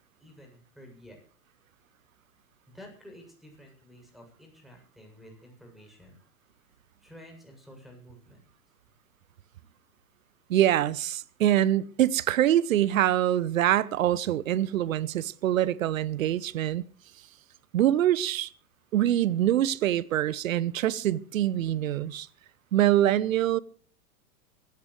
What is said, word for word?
even heard yet. That creates different ways of interacting with information, trends, and social movements. Yes, and it's crazy how that also influences political engagement. Boomers read newspapers and trusted T V news. Millennials